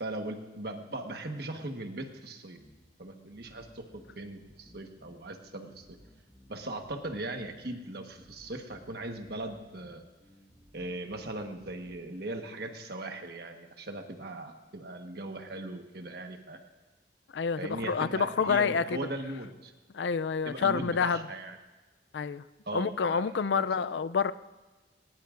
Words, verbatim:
فلو ال- ب- ب- بحبش اخرج من البيت في الصيف. فما تقوليش عايز تخرج فين في الصيف او عايز تسافر في الصيف. بس اعتقد يعني اكيد لو في الصيف هكون عايز بلد آه، آه، مثلا زي اللي هي الحاجات السواحل يعني، عشان هتبقى هتبقى الجو حلو وكده يعني ف- ايوه، هتبقى فاهمني، خروج هتبقى هتبقى خروجه هي رايقه هو ده كده. المود. ايوه ايوه، هتبقى شرم المود بتاعها دهب. يعني. ايوه، او اه ممكن او ممكن ف- مره او بره.